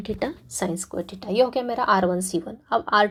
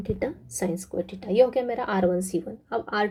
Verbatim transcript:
Theta sine square theta. ये हो गया मेरा आर वन सी वन। अब आर